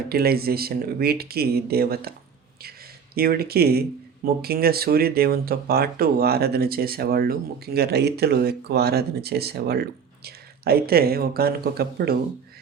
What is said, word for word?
Fertilisation వీటికి దేవత. ఈవిడికి ముఖ్యంగా సూర్యదేవునితో పాటు ఆరాధన చేసేవాళ్ళు, ముఖ్యంగా రైతులు ఎక్కువ ఆరాధన చేసేవాళ్ళు. అయితే ఒకానొకప్పుడు